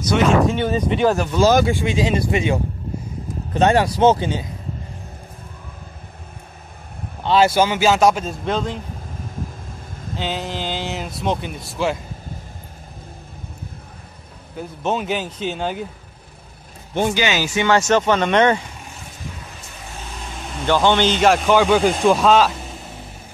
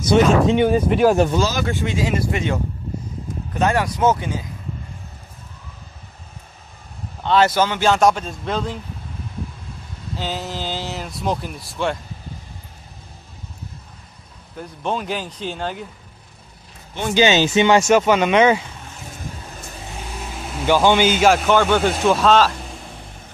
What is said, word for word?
So we continue this video as a vlog, or should we end this video? Because I done smoking it. Alright, so I'm going to be on top of this building and smoking this square. This is bone gang shit, nugget. Bone gang, you see myself on the mirror? Go home and you got cardboard because it's too hot.